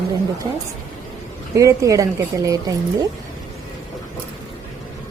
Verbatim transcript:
ఎందుకు వీడియో తీయడానికి అయితే లేట్ అయింది.